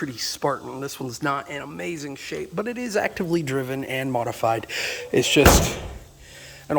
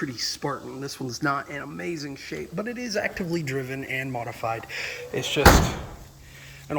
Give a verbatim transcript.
pretty Spartan. This one's not in amazing shape, but it is actively driven and modified. It's just